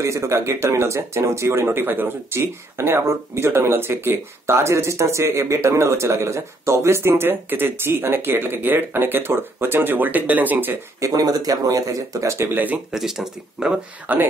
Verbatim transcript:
કરીએ છીએ તો કે આ ગેટ ટર્મિનલ છે જેને હું જી વડે નોટિફાઈ કરું છું જી અને આપણો બીજો ટર્મિનલ છે કે. તો આ જે રેઝિસ્ટન્સ છે એ બે ટર્મિનલ વચ્ચે લાગેલો છે. તો ઓબ્વિયસ થિંગ છે કે જે જી અને કે એટલે કે ગેટ અને કેથોડ વચ્ચેનું જે વોલ્ટેજ બેલેન્સિંગ છે એ કોની મદદથી આપણું અહીંયા થાય છે તો કે આ સ્ટેબિલાઇઝિંગ રેઝિસ્ટન્સ થી, બરાબર. અને